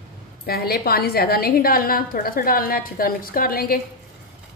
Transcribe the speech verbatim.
पहले पानी ज़्यादा नहीं डालना, थोड़ा सा डालना है। अच्छी तरह मिक्स कर लेंगे।